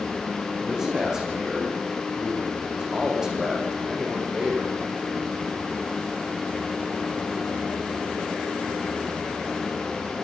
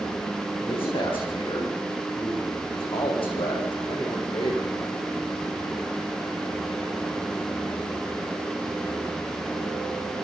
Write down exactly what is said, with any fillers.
This passenger who almost got hit over.